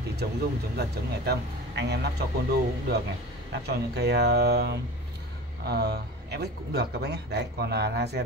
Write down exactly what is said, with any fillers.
thì chống rung, chống giật, chống nhảy tâm. Anh em lắp cho condo cũng được này, lắp cho những cây uh, uh, ép ích cũng được các bác nhé. Đấy, còn là laser